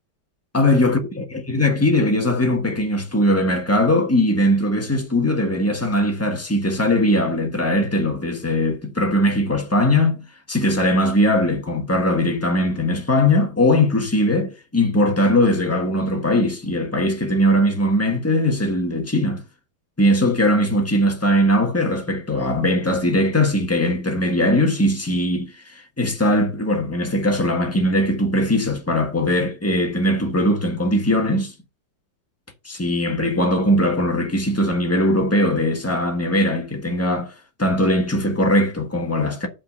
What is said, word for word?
A ver, yo creo que a partir de aquí deberías hacer un pequeño estudio de mercado y dentro de ese estudio deberías analizar si te sale viable traértelo desde el propio México a España, si te sale más viable comprarlo directamente en España o inclusive importarlo desde algún otro país. Y el país que tenía ahora mismo en mente es el de China. Pienso que ahora mismo China está en auge respecto a ventas directas sin que haya intermediarios y si está, el- bueno, en este caso la maquinaria que tú precisas para poder eh, tener tu producto en condiciones, siempre y cuando cumpla con los requisitos a nivel europeo de esa nevera y que tenga tanto el enchufe correcto como las